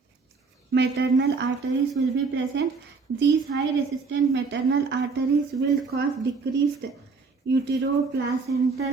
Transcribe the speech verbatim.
maternal arteries will be present. These high resistant maternal arteries will cause decreased uteroplacental